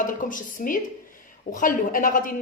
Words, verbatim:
نضربكمش السميد وخلوه. انا غادي